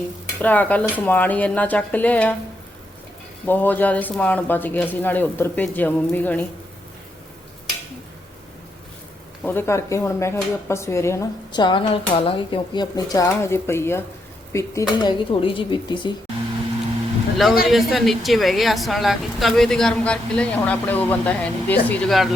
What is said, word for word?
ਭਰਾ ਕੱਲ ਸਮਾਨ ਹੀ ਇੰਨਾ ਚੱਕ ਲਿਆ, ਬਹੁਤ ਜ਼ਿਆਦਾ ਸਮਾਨ ਬਚ ਗਿਆ ਸੀ, ਨਾਲੇ ਉੱਧਰ ਭੇਜਿਆ ਮੰਮੀ ਗਣੀ। ਉਹਦੇ ਕਰਕੇ ਹੁਣ ਮੈਂ ਕਿਹਾ ਵੀ ਆਪਾਂ ਸਵੇਰੇ ਹਨਾ ਚਾਹ ਨਾਲ ਖਾ ਲਾਂਗੇ, ਕਿਉਂਕਿ ਆਪਣੀ ਚਾਹ ਹਜੇ ਪਈ ਆ, ਪੀਤੀ ਨਹੀਂ ਹੈਗੀ, ਥੋੜੀ ਜਿਹੀ ਪੀਤੀ ਸੀ। ਲਓ ਜੀ, ਇਸ ਤਾਂ ਨੀਚੇ ਬਹਿ ਗਏ ਆਸਣ ਲਾ ਕੇ, ਤਵੇ ਤੇ ਗਰਮ ਕਰਕੇ ਲਿਆ। ਹੁਣ ਆਪਣੇ ਉਹ ਬੰਦਾ ਹੈ ਨਹੀਂ, ਦੇਸੀ ਜੁਗਾੜ